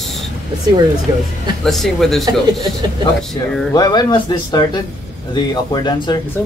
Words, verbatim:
Let's see where this goes. Let's see where this goes. Okay. When, when was this started? The awkward dancer?